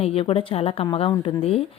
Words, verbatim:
నెయ్యి కూడా చాలా కమ్మగా ఉంటుంది.